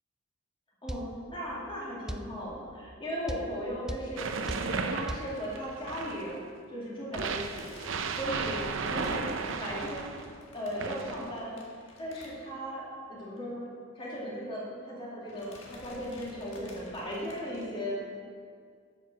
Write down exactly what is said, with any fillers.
哦，那那还挺好的。因为我朋友就是就是他是和他家里人就是住在一起，所以就是白天，呃，要上班，但是他呃，怎么说，柴犬的这个他家的这个他家这边是柴犬的白天的一些